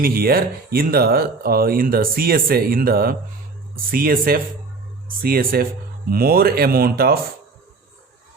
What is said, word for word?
Here in the uh, in the C S A in the C S F C S F more amount of